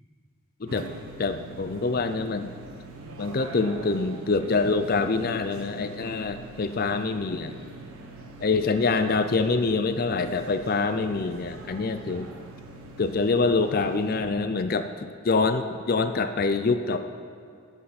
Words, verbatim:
แต่แต่ผมก็ว่านะมันมันก็กึ่งกึ่งเกือบจะโลกาวินาศแล้วนะไอ้ถ้าไฟฟ้าไม่มีอ่ะไอ้สัญญาณดาวเทียมไม่มียังไม่เท่าไหร่แต่ไฟฟ้าไม่มีเนี่ยอันนี้ถึงเกือบจะเรียกว่าโลกาวินาศนะเหมือนกับย้อนย้อนกลับไปยุคกับ